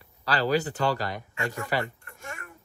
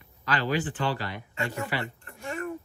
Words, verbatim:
Alright, where's the tall guy? Like your friend.